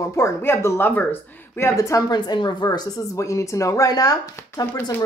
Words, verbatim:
important. We have the Lovers. We have the Temperance in reverse. This is what you need to know right now. Temperance in reverse.